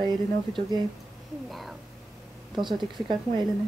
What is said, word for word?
ele, né, o videogame? Não. Então você vai ter que ficar com ele, né?